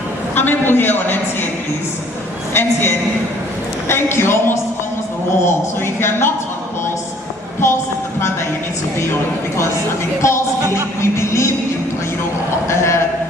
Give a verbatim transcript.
How many people here on M T N, please? M T N. Thank you. Almost, almost the wall. So if you're not on Pulse, Pulse is the plan that you need to be on, because I mean, Pulse, we believe in, you know, uh,